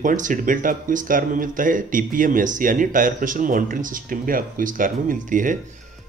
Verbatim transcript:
Point seat belt आपको इस car में मिलता है। टी पी एम एस यानी टायर प्रेशर मॉनिटरिंग सिस्टम भी आपको इस कार में मिलती है।